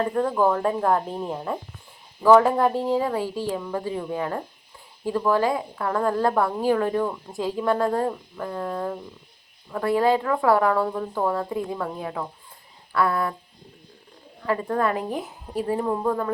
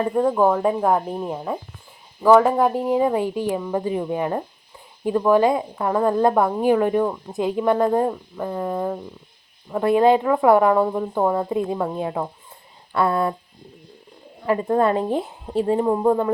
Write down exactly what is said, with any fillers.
അടുത്തത് golden ഗാർഡീനിയാണ്. Golden ഗാർഡീനിയുടെ rate എൺപത് രൂപയാണ്. ഇതുപോലെ കാണാൻ നല്ല ഭംഗിയുള്ളൊരു, ശരിക്കും പറഞ്ഞത് റിയൽ ആയിട്ടുള്ള ഫ്ലവർ ആണോ എന്ന് പോലും തോന്നാത്ത രീതിയിൽ ഭംഗിയാട്ടോ. അടുത്തതാണെങ്കിൽ ഇതിന് മുമ്പ് നമ്മൾ